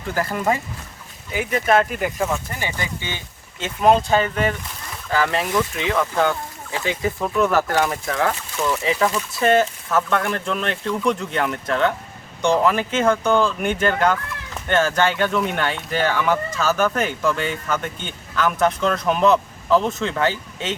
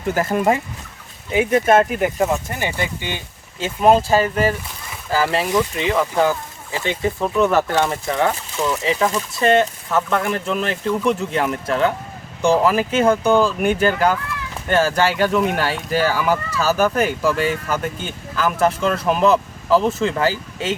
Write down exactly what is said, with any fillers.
একটু দেখেন ভাই, এই যে চারাটি দেখতে পাচ্ছেন এটা একটি স্মল সাইজের ম্যাঙ্গো ট্রি, অর্থাৎ এটা একটি ছোট জাতের আমের চারা। তো এটা হচ্ছে ছাদ বাগানের জন্য একটি উপযোগী আমের চারা। তো অনেকেই হয়তো নিজের গাছ জায়গা জমি নাই যে আমার ছাদ আছে, তবে এই ছাদে কি আম চাষ করা সম্ভব? অবশ্যই ভাই, এই